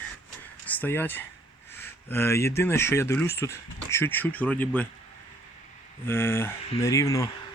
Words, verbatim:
стоять. Єдине, що я дивлюсь, тут чуть-чуть вроді би нерівно